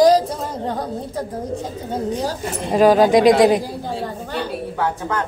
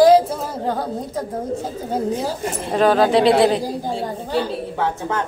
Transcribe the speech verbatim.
ए जमा रह मुई त दौई खेत बनियो र र देबे देबे बाचा बात